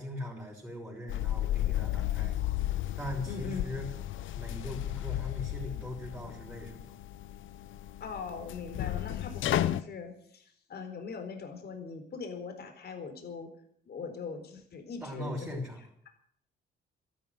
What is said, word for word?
经常来，所以我认识他，我可以给他打开。但其实每一个顾客他们心里都知道是为什么。哦，我明白了，那他不会是，嗯，有没有那种说你不给我打开，我就我就就是一直大闹现场。